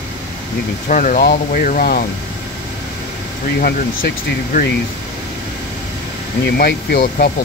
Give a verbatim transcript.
You can turn it all the way around three hundred sixty degrees, and you might feel a couple